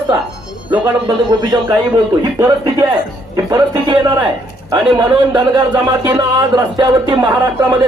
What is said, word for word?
लोकांबद्दल गोपीचंद काही बोलतो, ही परिस्थिती आहे, ही परिस्थिती येणार आहे. आणि म्हणून धनगर जमातीनं आज रस्त्यावरती महाराष्ट्रामध्ये